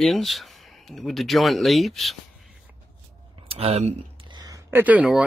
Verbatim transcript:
with the giant leaves. Um, they're doing all right.